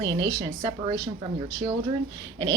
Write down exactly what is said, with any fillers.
alienation and separation from your children, and